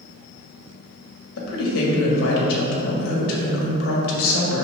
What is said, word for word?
A pretty thing to invite a gentleman out to an impromptu supper.